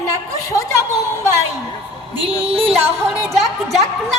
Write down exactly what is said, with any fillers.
নাকো সোজা বোম্বাই, দিল্লি লাহোরে যাক যাক না